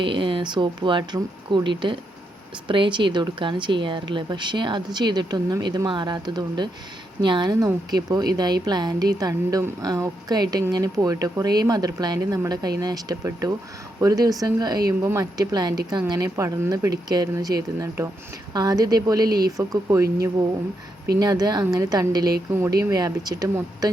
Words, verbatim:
Soap വാട്ടറും കൂടിയിട്ട് spray ചെയ്ത് കൊടുക്കുകയാണ് ചെയ്യാറുള്ളത്. പക്ഷേ അത് ചെയ്തിട്ടൊന്നും ഇത് മാറാത്തതുകൊണ്ട് ഞാൻ നോക്കിയപ്പോൾ ഇതായി പ്ലാന്റ് ഈ തണ്ടും ഒക്കെ ആയിട്ട് ഇങ്ങനെ പോയിട്ട് കുറേ മദർ പ്ലാന്റ് നമ്മുടെ കയ്യിൽ നിന്ന് നഷ്ടപ്പെട്ടു. ഒരു ദിവസം കഴിയുമ്പോൾ മറ്റ് പ്ലാന്റിക്ക് അങ്ങനെ പടർന്ന് പിടിക്കുകയായിരുന്നു ചെയ്തിരുന്നു കേട്ടോ. ആദ്യം ഇതേപോലെ ലീഫൊക്കെ കൊഴിഞ്ഞു പോവും, പിന്നെ അത് അങ്ങനെ തണ്ടിലേക്കും കൂടിയും വ്യാപിച്ചിട്ട് മൊത്തം